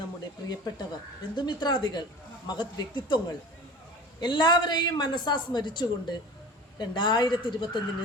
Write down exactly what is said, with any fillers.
നമ്മുടെ പ്രിയപ്പെട്ടവർ, ബന്ധുമിത്രാദികൾ, മഹത് വ്യക്തിത്വങ്ങൾ എല്ലാവരെയും മനസ്സാ സ്മരിച്ചുകൊണ്ട് രണ്ടായിരത്തി ഇരുപത്തഞ്ചിന്